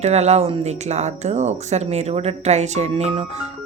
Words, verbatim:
అలా ఉంది క్లాత్. ఒకసారి మీరు కూడా ట్రై చేయండి. నేను